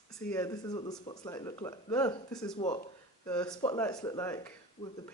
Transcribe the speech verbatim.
So yeah, this is what the spotlight look like. Ugh, this is what the spotlights look like with the